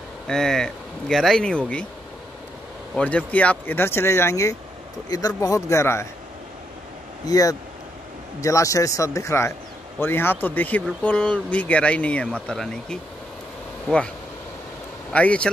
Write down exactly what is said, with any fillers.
गहराई नहीं होगी। और जबकि आप इधर चले जाएंगे तो इधर बहुत गहरा है, ये जलाशय सा दिख रहा है। और यहाँ तो देखिए बिल्कुल भी गहराई नहीं है माता रानी की। वाह, आइए चल